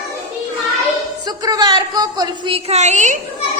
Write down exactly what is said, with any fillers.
शुक्रवार को कुल्फी खाई।